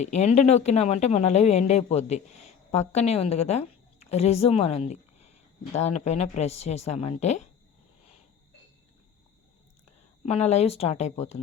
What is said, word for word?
End నొక్కినామంటే మన live end అయిపోద్ది. పక్కనే ఉంది కదా రెజ్యూమ్ అని ఉంది, దానిపైన ప్రెస్ చేసామంటే మన లైవ్ స్టార్ట్ అయిపోతుంది.